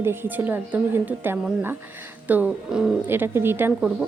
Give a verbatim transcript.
দেখিয়েছিল একদমই কিন্তু তেমন না। তো এটাকে রিটার্ন করব।